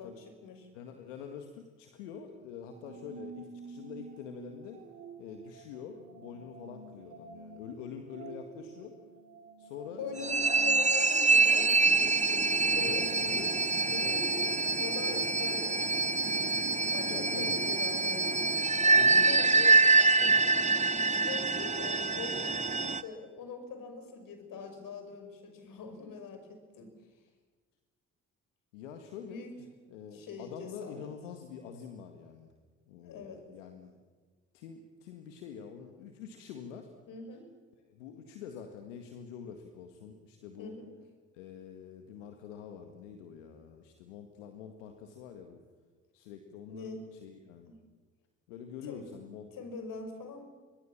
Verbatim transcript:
çıkmış. Renan, Renan Öztürk çıkıyor. E, hatta şöyle ilk çıkışında, ilk denemelerinde e, düşüyor. Boynunu falan kırıyor adam yani. Öl, ölüm ölüme yaklaşıyor. Sonra o noktadan nasıl geri dağcılığa dönmüş acaba, onu merak ettim. Ya şöyle e, şey, adamda cesaret. inanılmaz bir azim var yani. Evet. Yani tim tim bir şey ya. Üç, üç kişi bunlar. Hı hı. Bu üçü de zaten National Geographic olsun. İşte bu e, bir marka daha var. Neydi o ya? İşte Montlar, Mont markası var ya. Sürekli onların şey yani. Böyle görüyoruz hani Mont. Timberland falan.